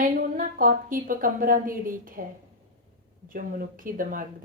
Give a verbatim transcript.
ਮੈਨੂੰ ਉਹਨਾਂ ਕੌਤਕੀ ਪਕੰਬਰਾਂ ਦੀ ਉਡੀਕ ਹੈ ਜੋ ਮਨੁੱਖੀ ਦਿਮਾਗ